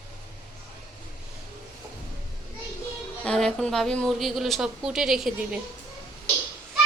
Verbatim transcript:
আর এখন ভাবি মুরগিগুলো সব কুটে রেখে দিবে।